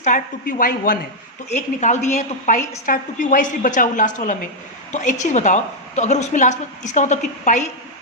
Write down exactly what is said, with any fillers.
Star to P Y one है, तो एक निकाल दिए हैं तो pi star to P Y सिर्फ बचा हुआ लास्ट वाला में। तो एक चीज़ बताओ, तो अगर उसमें लास्ट में इसका मतलब कि पाई